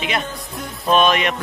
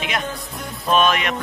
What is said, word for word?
ठीक है। और ये